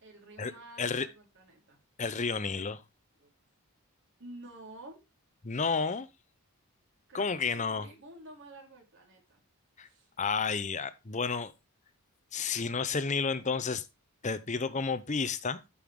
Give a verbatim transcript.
El río El, el más largo ri- del planeta. el río Nilo. No, No, creo ¿cómo que es que el no? segundo más largo del planeta. Ay, ah, bueno, si no es el Nilo, entonces te pido como pista